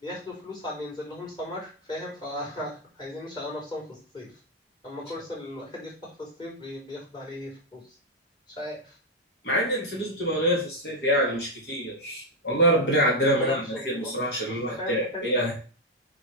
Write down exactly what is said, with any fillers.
بياخدوا فلوس على ينزل لهم سمر، فاهم؟ فعايزين يشغلوا نفسهم في الصيف. اما كورس الواحد يفتح في الصيف بياخد عليه فلوس، مش عارف. مع ان الفلوس بتبقى قليله في الصيف يعني مش كتير. والله ربنا يعدينا منها من خير بصراحه عشان الواحد تعب يعني.